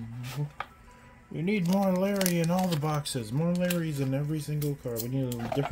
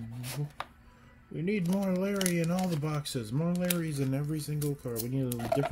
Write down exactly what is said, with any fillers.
We need more Larry in all the boxes. More Larrys in every single car. We need a different